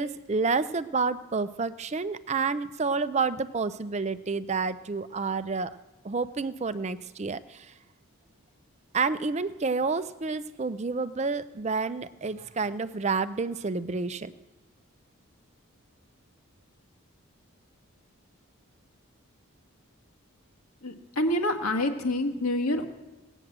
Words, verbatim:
is less about perfection and it's all about the possibility that you are uh, hoping for next year. And even chaos feels forgivable when it's kind of wrapped in celebration. And you know, I think New Year